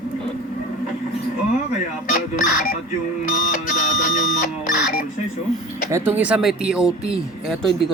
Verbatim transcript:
Oh, kaya pala doon dapat yung mga dadan yung mga oversize, oh. Etong isa may T O T. Eto hindi ko